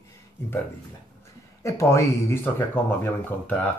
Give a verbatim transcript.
imperdibile. E poi, visto che a Com abbiamo incontrato